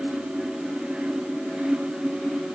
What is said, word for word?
(no speech)